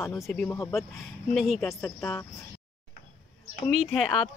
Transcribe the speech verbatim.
इंसानों से भी मोहब्बत नहीं कर सकता। उम्मीद है आप